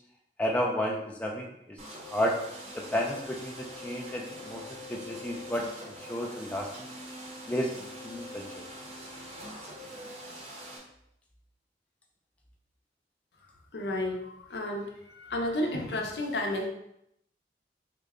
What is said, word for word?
era, while preserving its heart. The balance between the change and emotional stability is what ensures a lasting place in human culture. Right. And another interesting dynamic